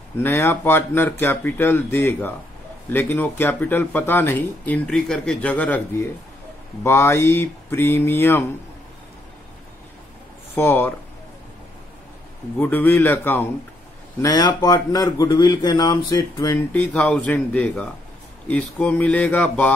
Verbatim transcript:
नया partner capital देगा, लेकिन वो कैपिटल पता नहीं, एंट्री करके जगह रख दिए by premium for goodwill account. नया पार्टनर गुडविल के नाम से ट्वेंटी थाउजेंड देगा, इसको मिलेगा